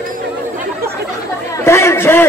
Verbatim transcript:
Thank you.